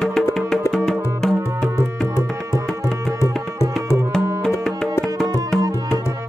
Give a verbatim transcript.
(no speech)